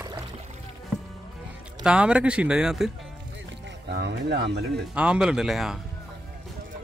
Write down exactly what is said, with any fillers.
താമര കൃഷി ഉണ്ട് അതിനകത്ത്? ആമ്പലുണ്ട് അല്ലേ? ആ